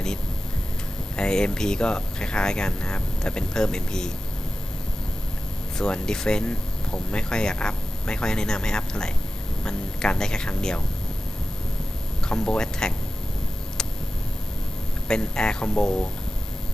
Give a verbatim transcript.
นิดไอ เอ็ม พี ก็คล้ายๆกันนะครับแต่เป็นเพิ่ม เอ็ม พี ส่วน Defense ผมไม่ค่อยอยากอัพไม่ค่อยแนะนำให้อัพเท่าไหร่มันกันได้แค่ครั้งเดียว Combo Attack เป็น Air Combo